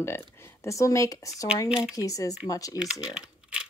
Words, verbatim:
it. This will make storing the pieces much easier.